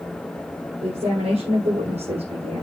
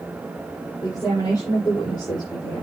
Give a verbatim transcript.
The examination of the witnesses began.